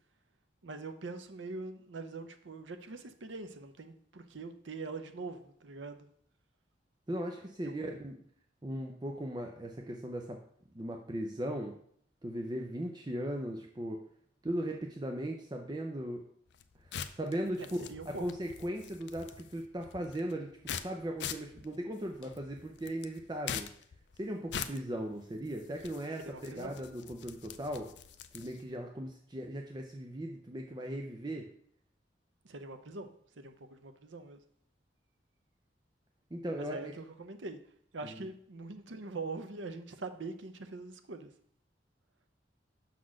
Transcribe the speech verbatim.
Mas eu penso meio na visão, tipo, eu já tive essa experiência, não tem por que eu ter ela de novo, tá ligado? Eu não acho que seria um pouco uma, essa questão dessa, de uma prisão, tu viver vinte anos, tipo, tudo repetidamente, sabendo, sabendo, tipo, assim, a pouco. consequência dos atos que tu tá fazendo ali, tipo, sabe o que vai acontecer, mas tipo, não tem controle, tu vai fazer porque é inevitável. Seria um pouco prisão, não seria? Será que não é essa pegada do controle total? Tu meio que já, como se já tivesse vivido, tu meio que vai reviver? Seria uma prisão, seria um pouco de uma prisão mesmo. Então, Mas eu... é aquilo que eu comentei. Eu acho hum. que muito envolve a gente saber quem a gente já fez as escolhas.